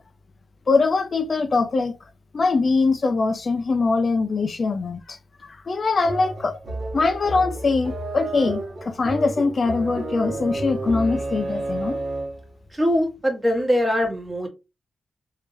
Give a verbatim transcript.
Purava people talk like, my beans were washed in Himalayan glacier melt. Meanwhile, I'm like, mine were on sale, but hey, Kafan doesn't care about your socio-economic status, you know. True, but then there are mo-